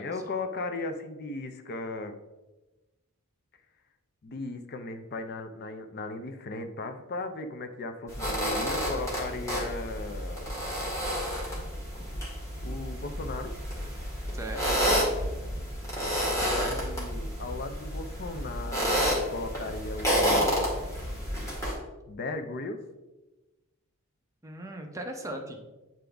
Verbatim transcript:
Eu colocaria assim de isca, de isca mesmo, pra ir na, na, na linha de frente, pra, pra ver como é que é a força dele. Eu colocaria o Bolsonaro. Certo. Ao lado do Bolsonaro, eu colocaria o Bear Grylls. Hum, interessante.